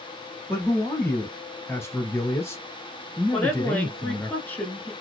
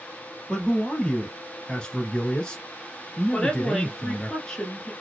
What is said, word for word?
But who are you? Asked Virgilius. You never did Whatever like anything that reflection